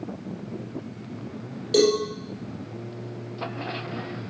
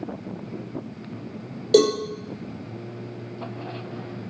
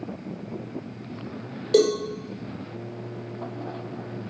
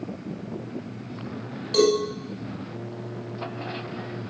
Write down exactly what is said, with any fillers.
(no speech)